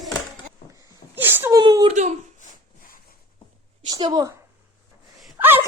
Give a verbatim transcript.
İşte onu vurdum. İşte bu.